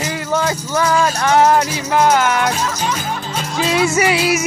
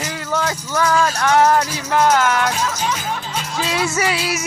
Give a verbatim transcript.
He likes land animals. She's easy.